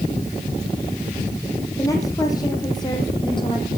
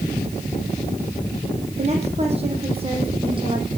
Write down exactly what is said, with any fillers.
The next question concerns intellectual